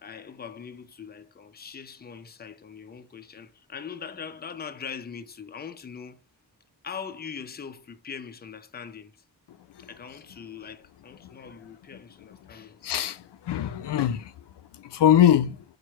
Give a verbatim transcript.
I hope I've been able to like um, share small insight on your own question. I know that, that that now drives me to. I want to know how you yourself prepare misunderstandings. Like I want to like I want to know how you prepare misunderstandings. For me,